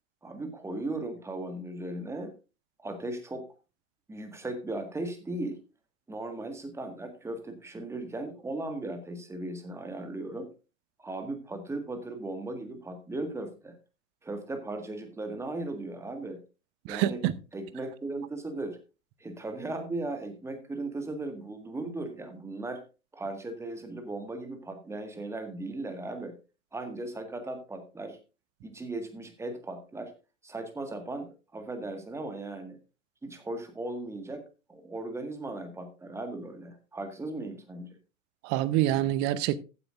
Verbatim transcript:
Abi koyuyorum tavanın üzerine. Ateş çok yüksek bir ateş değil. Normal standart köfte pişirilirken olan bir ateş seviyesine ayarlıyorum. Abi patır patır bomba gibi patlıyor köfte. Köfte parçacıklarına ayrılıyor abi. Yani ekmek kırıntısıdır. E tabii abi ya, ekmek kırıntısıdır, bulgurdur. Yani bunlar parça tesirli bomba gibi patlayan şeyler değiller abi. Anca sakatat patlar, içi geçmiş et patlar. Saçma sapan, affedersin ama yani hiç hoş olmayacak organizmalar patlar abi böyle. Haksız mıyım sence? Abi yani gerçek